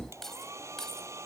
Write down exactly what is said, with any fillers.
(no speech)